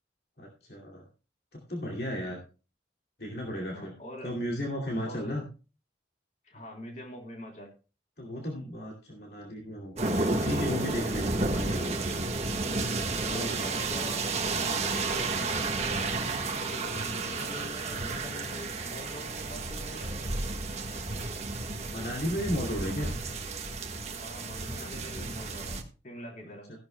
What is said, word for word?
अच्छा, तब तो बढ़िया है यार। देखना पड़ेगा हाँ फिर। और तो म्यूजियम ऑफ हिमाचल और ना? हाँ, म्यूजियम ऑफ हिमाचल। तो वो तो अच्छा मनाली में होगा, तो वहीं पे होके देख लेंगे फिर अपन। और क्या। तो मैं देखता हूँ तो मॉल रोड के पास कोई मिल जाएगा क्या? मनाली में भी मॉल रोड है क्या? हाँ, मनाली में भी मॉल रोड है शिमला की तरह। अच्छा,